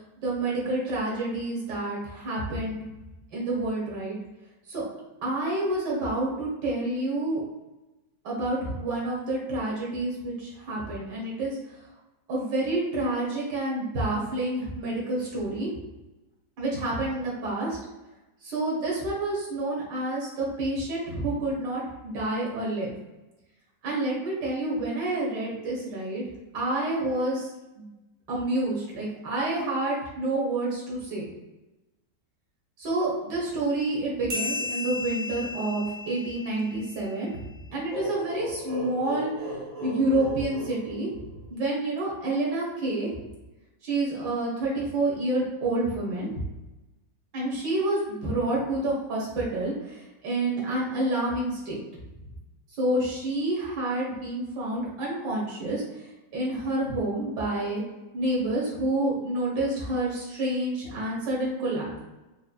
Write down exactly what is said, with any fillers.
the medical tragedies that happened in the world, right? So I was about to tell you about one of the tragedies which happened, and it is a very tragic and baffling medical story which happened in the past. So this one was known as the patient who could not die or live. And let me tell you, when I read this, right, I was amused. Like, I had no words to say. So the story, it begins in the winter of eighteen ninety-seven, and it is a very small European city when, you know, Elena K, she is a thirty-four year old woman, and she was brought to the hospital in an alarming state. So she had been found unconscious in her home by neighbors who noticed her strange and sudden collapse.